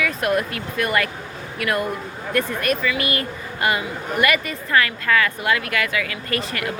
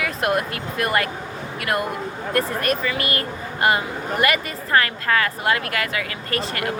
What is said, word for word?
So if you feel like, you know, this is it for me, um, let this time pass. A lot of you guys are impatient